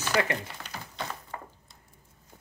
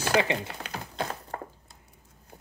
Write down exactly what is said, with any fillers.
second.